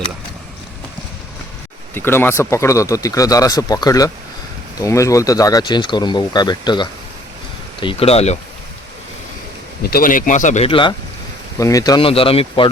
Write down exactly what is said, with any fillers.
तिकडं मासं पकडत होतो, तिकडं जरासं पकडलं तर उमेश बोलतो जागा चेंज करून बघू काय भेटतं का. तर इकडं आलो, इथं पण एक मासा भेटला, पण मित्रांनो जरा मी पड